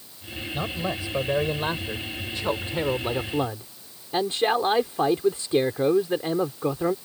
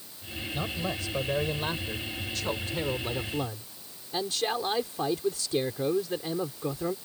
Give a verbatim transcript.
Not less barbarian laughter, choked Harold like a flood. And shall I fight with scarecrows that am of Guthrum?